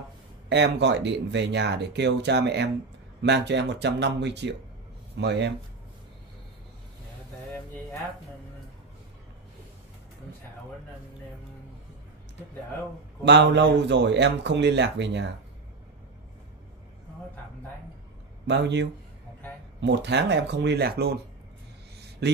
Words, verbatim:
em gọi điện về nhà để kêu cha mẹ em mang cho em một trăm năm mươi triệu. Mời em. Dạ, tại em dây áp nên em xạo nên em giúp đỡ. Bao lâu rồi em không liên lạc về nhà? Có tầm tháng. Bao nhiêu? Một tháng. Một tháng là em không liên lạc luôn.